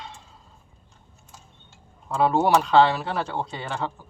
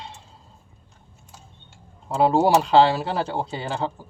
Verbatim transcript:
พอเรารู้ว่ามันคลายมันก็น่าจะโอเคนะครับ